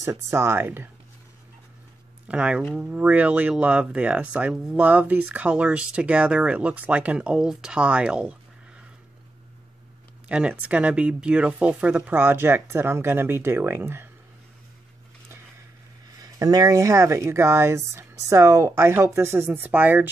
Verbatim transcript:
opposite side. And I really love this. I love these colors together. It looks like an old tile. And it's going to be beautiful for the project that I'm going to be doing. And there you have it, you guys. So I hope this has inspired